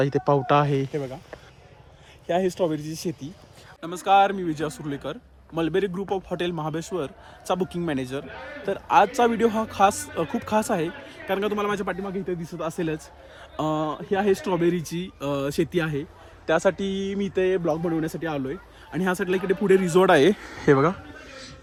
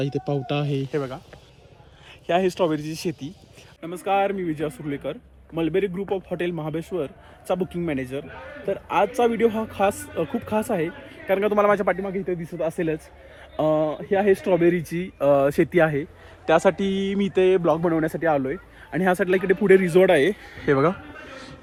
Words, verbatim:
इथे पावटा आहे, हे बघा, ही आहे स्ट्रॉबेरीची शेती. नमस्कार, मी विजय सुर्लेकर, mulberry group of hotel महाबळेश्वरचा booking manager. तर आजचा व्हिडिओ हा खास खूप खास आहे, कारण का तुम्हाला माझ्या पाठीमागे इथे दिसत असेलच, ही आहे स्ट्रॉबेरीची शेती आहे. त्यासाठी मी इथे ब्लॉग बनवण्यासाठी आलो आहे. आणि ह्या साईडला इकडे पुढे रिसॉर्ट आहे, हे बघा,